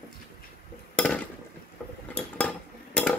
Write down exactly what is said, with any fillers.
(no speech)